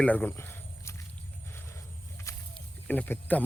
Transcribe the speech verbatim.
இருக்கணும். என்ன பெத்த